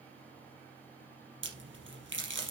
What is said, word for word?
(no speech)